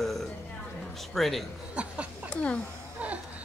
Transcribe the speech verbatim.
Uh, sprinting. Oh.